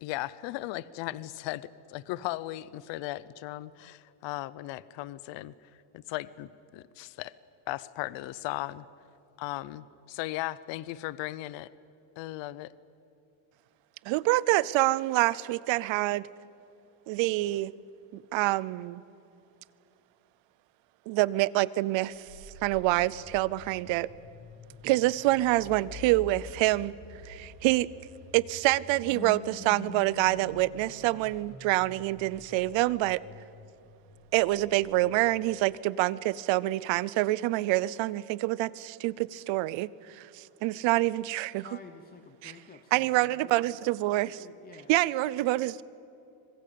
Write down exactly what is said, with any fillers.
Yeah, like Johnny said, it's like we're all waiting for that drum, uh, when that comes in. It's like th th just that best part of the song. Um, so yeah, thank you for bringing it. I love it. Who brought that song last week that had the um the myth, like the myth kind of wives' tale behind it? Because this one has one too with him. He it's said that he wrote the song about a guy that witnessed someone drowning and didn't save them, but it was a big rumor, and he's like debunked it so many times. So every time I hear this song, I think about that stupid story, and it's not even true. And he wrote it about his divorce. Yeah, he wrote it about his